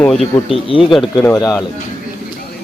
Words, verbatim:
ഒരു കുട്ടി ഈ കിടക്കുന്ന ഒരാൾ